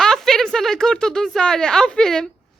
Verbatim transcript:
Aferin sana kurtuldun Sare. Aferin.